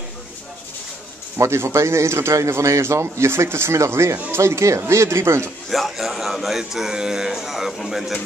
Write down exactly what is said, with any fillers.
Martin van Peenen, interim-trainer van Heeresdam. Je flikt het vanmiddag weer. Tweede keer. Weer drie punten. Ja, ja, bij het, uh, ja, op het moment hebben